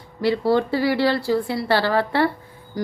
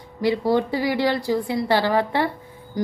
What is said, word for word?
మీరు పూర్తి వీడియోలు చూసిన తర్వాత